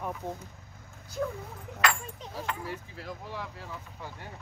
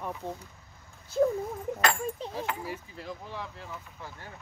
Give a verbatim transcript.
Ó, o povo. Tio, não, deixa eu ver. Acho que mês que vem eu vou lá ver a nossa fazenda.